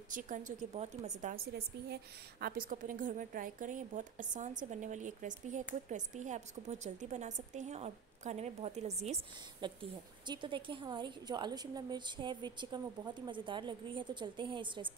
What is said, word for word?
Chicken, जो कि बहुत ही मज़ेदार सी रेसिपी है। आप इसको अपने घर में ट्राई करें। ये बहुत आसान से बनने वाली एक रेसिपी है, क्विक रेसिपी है। आप इसको बहुत जल्दी बना सकते हैं और खाने में बहुत ही लजीज लगती है जी। तो देखिए हमारी जो आलू शिमला मिर्च है विद चिकन वो बहुत ही मज़ेदार लग रही है। तो चलते हैं इस रेसिपी